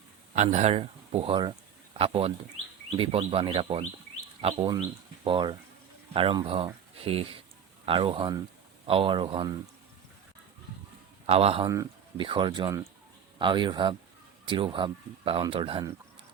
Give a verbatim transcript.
আন্ধাৰ পোহৰ, আপদ বিপদ বা নিৰাপদ, আপোন পৰ, আৰম্ভ শেষ, আৰোহণ অৱৰোহণ, আৱাহন বিসৰ্জন, আবিৰ্ভাৱ তিৰোভাৱ বা অন্তৰ্ধান,